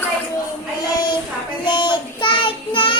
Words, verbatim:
Like, like, like,